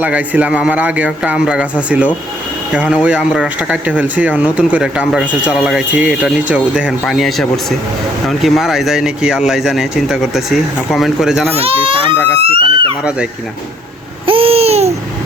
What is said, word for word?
লাগাইছিলাম। আমার আগে একটা আমড়া গাছ ছিল, এখন ওই আমড়া গাছটা কাটতে ফেলছি, এখন নতুন করে একটা আমড়া গাছের চারা লাগাইছি। এটা নিচেও দেখেন পানি আইসা পড়ছে, এখন কি মারাই যায় নাকি আল্লাহ জানে, চিন্তা করতেছি। কমেন্ট করে জানাবেন প্লিজ, আমড়া গাছ কি পানিতে মারা যায় কিনা।